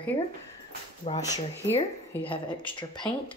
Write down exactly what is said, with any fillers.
Here, washer here. You have extra paint